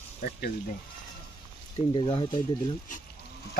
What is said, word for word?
এক কেজি দাও তিনটে যা হয় তাই দিয়ে দিলাম